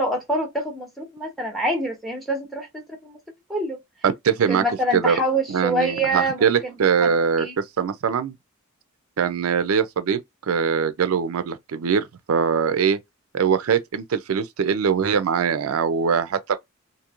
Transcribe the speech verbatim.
لو أطفال وبتاخد مصروف مثلًا عادي، بس هي مش لازم تروح تصرف المصروف كلّه، أتّفق ممكن معاكِ في مثلًا كده، تحوّش يعني شوية، هاحكي لِك ممكن مش عارفة إيه. قصة مثلًا، كان ليّا صديق جاله مبلغ كبير، فإيه، هو خايف قيمة الفلوس تقِل وهي معاه أو حتى